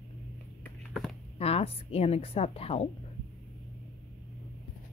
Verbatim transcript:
Ask and accept help.